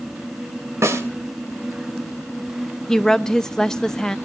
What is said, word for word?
He rubbed his fleshless hands